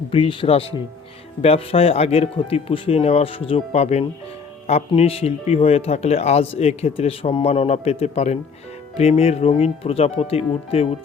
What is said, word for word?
বৃষ রাশি, ব্যবসায় আগের ক্ষতি পুষিয়ে নেওয়ার সুযোগ পাবেন। আপনি শিল্পী হয়ে থাকলে আজ এক্ষেত্রে সম্মাননা পেতে পারেন। প্রেমের রঙিন প্রজাপতি উঠতে উঠতে